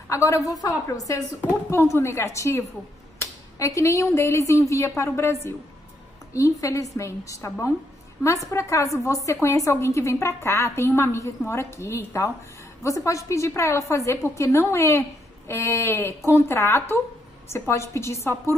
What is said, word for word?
Agora eu vou falar pra vocês, o ponto negativo é que nenhum deles envia para o Brasil, infelizmente, tá bom? Mas se por acaso você conhece alguém que vem pra cá, tem uma amiga que mora aqui e tal, você pode pedir pra ela fazer, porque não é, é contrato, você pode pedir só por